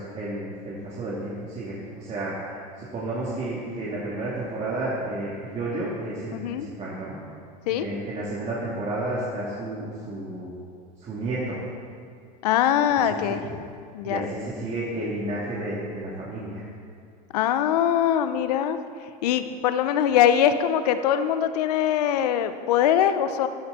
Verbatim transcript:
el, el paso del tiempo sigue. O sea, supongamos que, que la primera temporada, eh, Yo-Yo es el Ujú. principal, ¿no? ¿Sí? Eh, en la segunda temporada está su, su, su nieto, Ah, ok. así, y Ya. así se sigue el linaje de, de la familia. Ah, mira. Y por lo menos, y ahí es como que todo el mundo tiene poderes o son